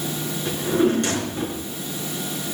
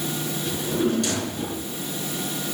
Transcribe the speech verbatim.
(no speech)